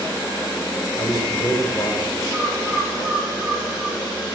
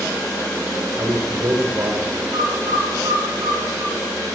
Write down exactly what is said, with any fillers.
I was deserted by